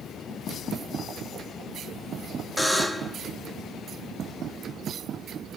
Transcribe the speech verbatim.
(no speech)